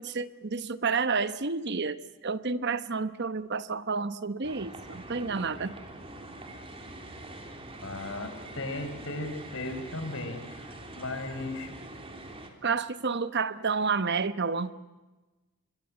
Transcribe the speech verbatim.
de super-herói esses dias. Eu tenho a impressão de que eu ouvi o pessoal falando sobre isso. Não tô enganada. Ah, tem, teve, teve também. Mas Eu acho que foi um do Capitão América, o